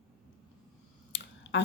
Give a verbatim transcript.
I